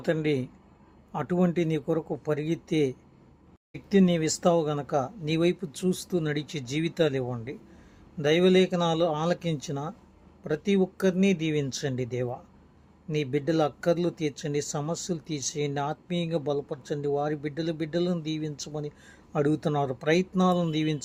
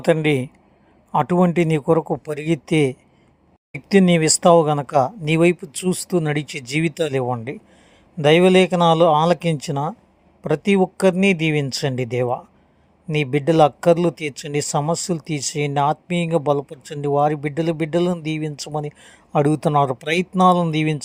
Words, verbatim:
తండ్రి, అటువంటి నీ కొరకు పరిగెత్తే శక్తిని నీవు ఇస్తావు గనక నీ వైపు చూస్తూ నడిచే జీవితాలు ఇవ్వండి. దైవలేఖనాలు ఆలకించిన ప్రతి ఒక్కరిని దీవించండి దేవా. నీ బిడ్డల అక్కర్లు తీర్చండి, సమస్యలు తీసేయండి, ఆత్మీయంగా బలపరచండి. వారి బిడ్డల బిడ్డలను దీవించమని అడుగుతున్నారు. ప్రయత్నాలను దీవించ